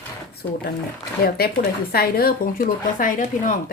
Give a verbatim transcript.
สูตรอันเดี๋ยวแต่ผู้ใดสิใส่เด้อผงชูรสก็ใส่เด้อพี่น้อง